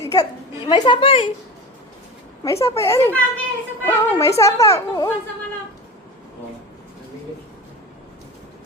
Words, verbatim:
Ikat, may sapay. May sapay, ano? Oo, oh, may sapa. Oo.